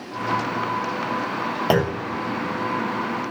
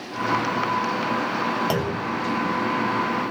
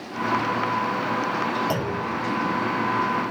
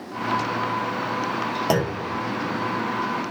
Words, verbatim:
(no speech)